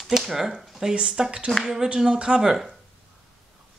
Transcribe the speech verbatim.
sticker, they stuck to the original cover.